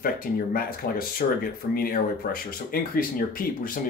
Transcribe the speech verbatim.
affecting your max. It's kind of like a surrogate for mean airway pressure. So increasing your PEEP, which is something